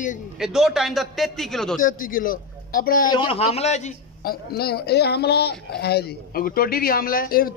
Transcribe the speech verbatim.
ਇਹ ਦੋ ਟਾਈਮ ਦਾ ਤੇਤੀ ਕਿਲੋ ਦੁੱਧ ਤੇਤੀ ਕਿਲੋ ਆਪਣਾ ਹੁਣ ਹਾਮਲਾ ਹੈ ਜੀ नहीं ये हमला है जी टोडी भी हमला है।